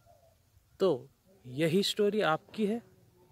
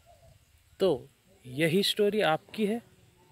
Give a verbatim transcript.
तो यही स्टोरी आपकी है।